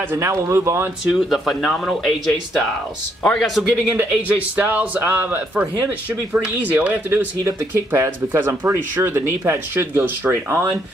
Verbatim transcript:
And now we'll move on to the phenomenal A J Styles. Alright guys, so getting into A J Styles, um, for him it should be pretty easy. All we have to do is heat up the kick pads because I'm pretty sure the knee pads should go straight on.